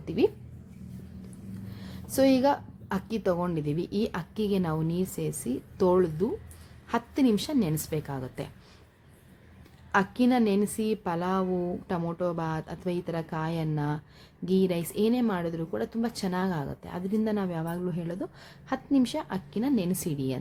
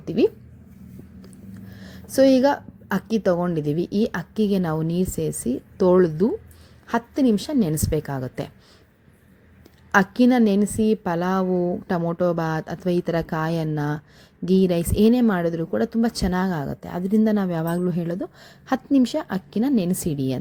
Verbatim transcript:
ಹಾಕ್ತೀವಿ. ಸೊ ಈಗ ಅಕ್ಕಿ ತೊಗೊಂಡಿದ್ದೀವಿ. ಈ ಅಕ್ಕಿಗೆ ನಾವು ನೀರು ಸೇರಿಸಿ ತೊಳೆದು ಹತ್ತು ನಿಮಿಷ ನೆನೆಸ್ಬೇಕಾಗುತ್ತೆ. ಅಕ್ಕಿನ ನೆನೆಸಿ ಪಲಾವು, ಟೊಮೊಟೊ ಬಾತ್ ಅಥವಾ ಈ ಥರ ಕಾಯನ್ನ, ಗೀ ರೈಸ್ ಏನೇ ಮಾಡಿದ್ರೂ ಕೂಡ ತುಂಬ ಚೆನ್ನಾಗಾಗುತ್ತೆ. ಅದರಿಂದ ನಾವು ಯಾವಾಗಲೂ ಹೇಳೋದು ಹತ್ತು ನಿಮಿಷ ಅಕ್ಕಿನ ನೆನೆಸಿಡಿ ಅಂತ.